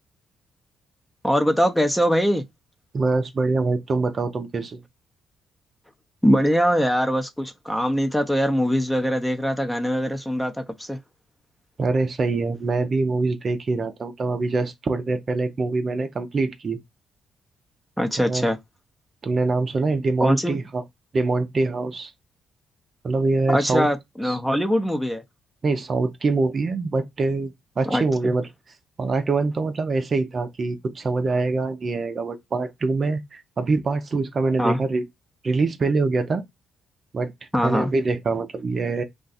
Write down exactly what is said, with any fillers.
और बताओ कैसे हो भाई। बस बढ़िया भाई। तुम बताओ, तुम कैसे हो? बढ़िया हो यार, बस कुछ काम नहीं था तो यार मूवीज वगैरह देख रहा था, गाने वगैरह सुन रहा था कब से। अरे सही है, मैं भी मूवीज देख ही रहा था। मतलब अभी जस्ट थोड़ी देर पहले एक मूवी मैंने कंप्लीट की। अच्छा अ, अच्छा। तुमने नाम सुना है? कौन सी? डिमोंटी हा डिमोंटी हाउस। मतलब ये अच्छा। साउथ। हॉलीवुड मूवी है? नहीं, साउथ की मूवी है बट अच्छी मूवी अच्छा। है। मतलब पार्ट वन तो मतलब ऐसे ही था कि कुछ समझ आएगा नहीं आएगा, बट पार्ट टू में, अभी पार्ट टू इसका मैंने हाँ देखा। रि, रिलीज पहले हो गया था बट हाँ मैंने हाँ। अभी देखा। मतलब ये